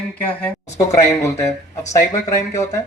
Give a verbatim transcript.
क्या है, उसको क्राइम बोलते हैं। अब साइबर क्राइम क्या होता है,